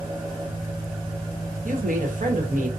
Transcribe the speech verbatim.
You've made a friend of me.